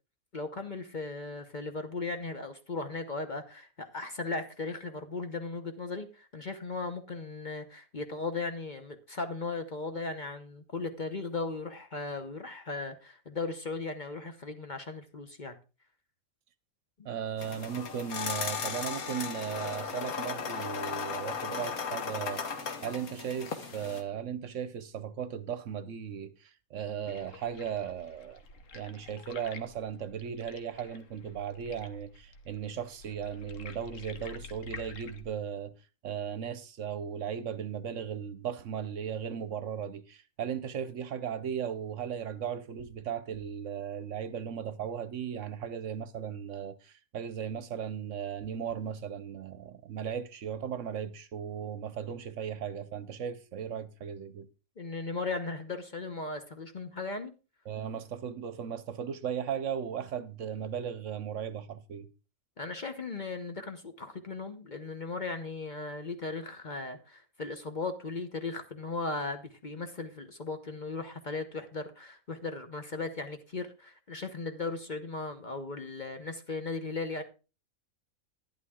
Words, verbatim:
لو كمل في في ليفربول يعني هيبقى اسطوره هناك، او هيبقى احسن لاعب في تاريخ ليفربول. ده من وجهه نظري، انا شايف ان هو ممكن يتغاضى، يعني صعب ان هو يتغاضى يعني عن كل التاريخ ده ويروح ويروح الدوري السعودي يعني، او يروح الخليج من عشان الفلوس يعني. آه، انا ممكن آه، طب انا ممكن آه، اسالك برضه واخد رايك في حاجه. هل انت شايف آه، هل انت شايف الصفقات الضخمه دي آه، حاجه يعني شايف لها مثلا تبرير؟ هل هي حاجه ممكن تبقى عاديه يعني ان شخص يعني ان دوري زي الدوري السعودي ده يجيب آه، آه، ناس او لعيبه بالمبالغ الضخمه اللي هي غير مبرره دي؟ هل انت شايف دي حاجه عاديه؟ وهل هيرجعوا الفلوس بتاعت اللعيبه اللي هم دفعوها دي؟ يعني حاجه زي مثلا آه، حاجة زي مثلا آه، نيمار مثلا آه، ما لعبش، يعتبر ما لعبش وما فادهمش في أي حاجة. فأنت شايف إيه رأيك في حاجة زي كده؟ ان نيمار يعني راح الدوري السعودي ما استفادوش منه حاجه يعني. آه، ما استفاد ما استفادوش بأي حاجة، وأخد مبالغ مرعبة حرفيا. انا شايف ان ان ده كان سوء تخطيط منهم، لان نيمار يعني آه، ليه تاريخ آه، في الاصابات، وليه تاريخ في ان هو بيح- بيمثل في الاصابات، انه يروح حفلات ويحضر ويحضر مناسبات يعني كتير. انا شايف ان الدوري السعودي ما او ال- الناس في نادي الهلال يعني